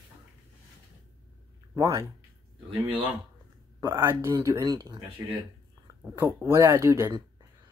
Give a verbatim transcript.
Why? Leave me alone. But I didn't do anything. Yes, you did. What did I do then?